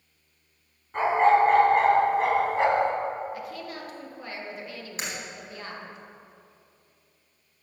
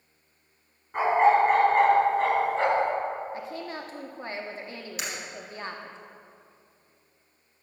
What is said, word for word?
I came out to inquire whether Annie was sick of the opera.